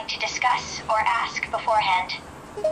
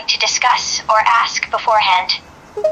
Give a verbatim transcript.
to discuss or ask beforehand.